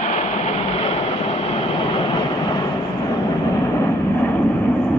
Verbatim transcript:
(no speech)